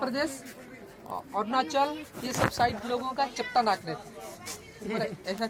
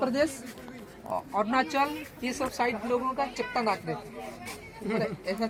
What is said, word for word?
प्रदेश अरुणाचल ये सब साइड लोगों का चप्टा नाक रहे ऐसा